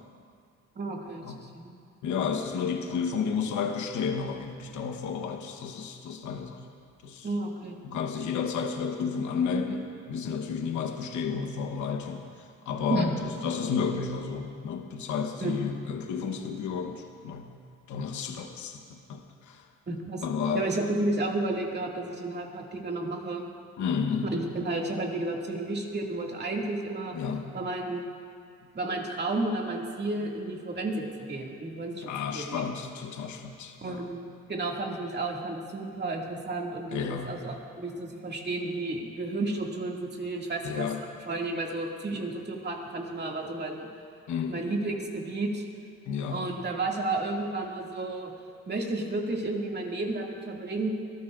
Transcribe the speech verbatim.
Ah, okay, das ist ja. Ja, es ist nur die Prüfung, die musst du halt bestehen. Aber wie du dich darauf vorbereitest, das ist, das ist eine Sache. Das, Ah, okay. du kannst dich jederzeit zu der Prüfung anmelden. Wir sind natürlich niemals bestehen ohne Vorbereitung. Aber das, das ist möglich. Also, ne? Bezahlst die äh, Prüfungsgebühr und na, dann machst du das. Krass. Ja, aber ich habe natürlich auch überlegt gehabt, dass ich den Heilpraktiker noch mache. Und mhm. ich bin halt, ich habe halt wie gesagt Psychologie studiert und wollte eigentlich immer Ja. bei meinem, war mein Traum oder mein Ziel, in die Forensik zu gehen, in die forensische Ah, Psychologie. spannend, total spannend. Ja. Und genau, fand ich mich auch. Ich fand das super interessant und Ja. das also auch für mich so zu verstehen, wie Gehirnstrukturen funktionieren. Ich weiß nicht, was Ja. vor allen Dingen bei so Psycho- und Soziopathen fand ich mal, war so mein, Mhm. mein Lieblingsgebiet. Ja. Und da war ich aber irgendwann nur so, möchte ich wirklich irgendwie mein Leben damit verbringen,